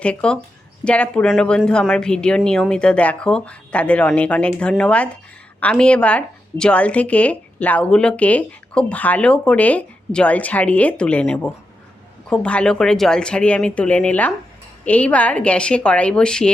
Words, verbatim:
থেকো। যারা পুরনো বন্ধু আমার ভিডিও নিয়মিত দেখো তাদের অনেক অনেক ধন্যবাদ। আমি এবার জল থেকে লাউগুলোকে খুব ভালো করে জল ছাড়িয়ে তুলে নেব। খুব ভালো করে জল ছাড়িয়ে আমি তুলে নিলাম। এইবার গ্যাসে কড়াই বসিয়ে